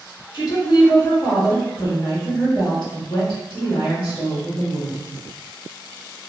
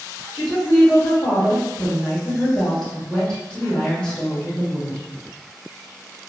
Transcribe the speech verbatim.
She took leave of her father, put a knife in her belt, and went to the iron stove in the wood.